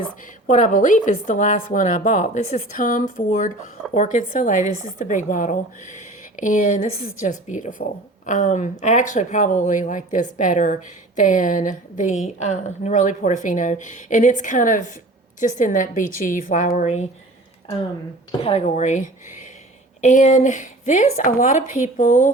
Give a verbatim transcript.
what I believe is the last one I bought. This is Tom Ford Orchid Soleil. This is the big bottle. And this is just beautiful. Um, I actually probably like this better than the uh, Neroli Portofino. And it's kind of just in that beachy, flowery um, category. And this, a lot of people